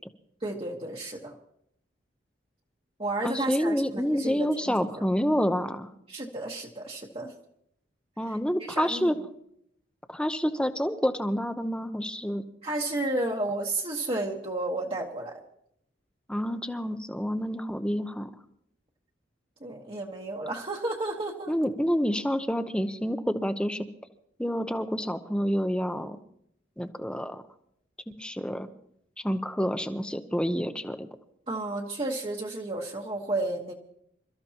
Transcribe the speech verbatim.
对对对，是的。我儿啊，子他所以你现在现在也是一个你已经有小天主教。朋友啦。是的，是的，是的。啊，那介他是绍你。他是在中国长大的吗？还是他是我四岁多我带过来的。啊这样子？哇，那你好厉害啊！对，也没有了。那你那你上学还挺辛苦的吧？就是又要照顾小朋友，又要那个就是上课什么写作业之类的。嗯，确实就是有时候会那